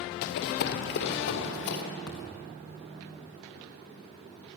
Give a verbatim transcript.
(no speech)